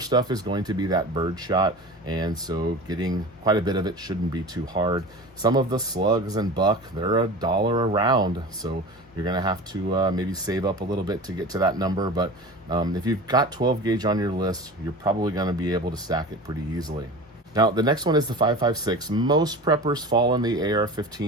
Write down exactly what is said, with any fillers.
stuff is going to be that bird shot, and so getting quite a bit of it shouldn't be too hard. Some of the slugs and buck, they're a dollar a round, so you're gonna have to uh, maybe save up a little bit to get to that number, but um, if you've got twelve gauge on your list, you're probably gonna be able to stack it pretty easily. Now, the next one is the five five six. Most preppers fall in the A R fifteen